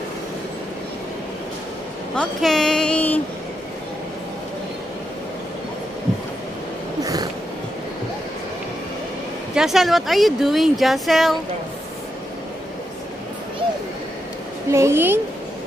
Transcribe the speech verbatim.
Okay. Jacel, what are you doing, Jacel? Playing?